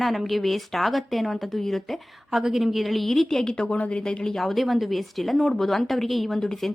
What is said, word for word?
ನಮಗೆ ವೇಸ್ಟ್ ಆಗುತ್ತೆ ಅನ್ನೋವಂಥದ್ದು ಇರುತ್ತೆ. ಹಾಗಾಗಿ ನಿಮಗೆ ಇದರಲ್ಲಿ ಈ ರೀತಿಯಾಗಿ ತೊಗೊಳೋದ್ರಿಂದ ಇದರಲ್ಲಿ ಯಾವುದೇ ಒಂದು ವೇಸ್ಟ್ ಇಲ್ಲ. ನೋಡ್ಬೋದು ಅಂಥವರಿಗೆ ಈ ಒಂದು ಡಿಸೈನ್